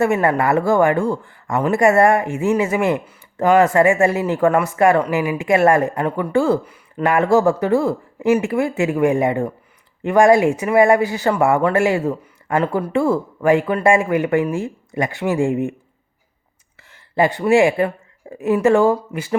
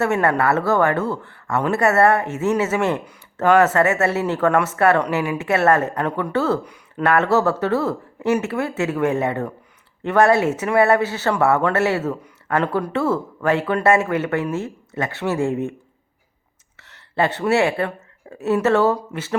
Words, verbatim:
విన్న నాలుగో వాడు, అవును కదా, ఇది నిజమే, సరే తల్లి నీకో నమస్కారం, నేను ఇంటికి వెళ్ళాలి అనుకుంటూ నాలుగో భక్తుడు ఇంటికి తిరిగి వెళ్ళాడు. ఇవాళ లేచిన వేళ విశేషం బాగుండలేదు అనుకుంటూ వైకుంఠానికి వెళ్ళిపోయింది లక్ష్మీదేవి. లక్ష్మీదేవి ఎక్కడ ఇంతలో విష్ణు